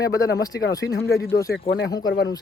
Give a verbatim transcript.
બધાને મસ્તી કરવાનો સીન સમજાવી દીધો છે, કોને શું કરવાનું છે.